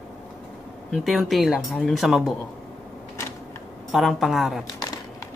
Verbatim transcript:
Unti-unti lang hanggang sa mabuo. Parang pangarap.